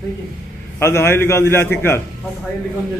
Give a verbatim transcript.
Peki. Hadi hayırlı kandiller tekrar. Hadi hayırlı kandiller.